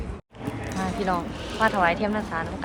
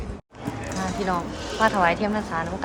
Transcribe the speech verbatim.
พี่น้องว่าถวายเทียมพรรษา